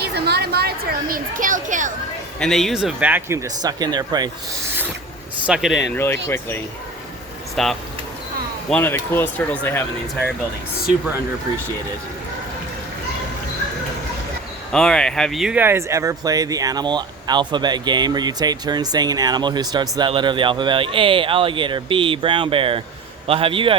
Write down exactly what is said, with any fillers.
Matamata turtle means kill, kill. And they use a vacuum to suck in their prey. Suck it in really quickly. Stop. One of the coolest turtles they have in the entire building. Super underappreciated. Alright, have you guys ever played the animal alphabet game where you take turns saying an animal who starts with that letter of the alphabet? Like A, alligator, B, brown bear. Well, have you guys